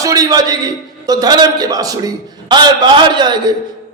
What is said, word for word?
बांसुरी बाजेगी तो धर्म की बांसुरी, और बाहर जाएंगे